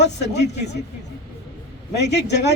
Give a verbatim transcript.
बहुत संजीदगी से मैं एक एक जगह